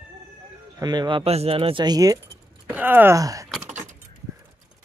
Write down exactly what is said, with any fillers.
हमें वापस जाना चाहिए। आह